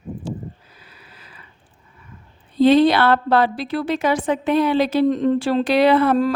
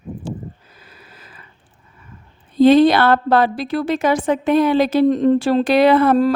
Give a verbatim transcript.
यही आप बारबेक्यू भी कर सकते हैं, लेकिन चूँकि हम